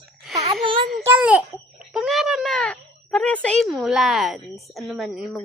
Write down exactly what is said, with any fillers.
Ano man kali? Pangaran na. Para sa imo, Lance. Ano man imo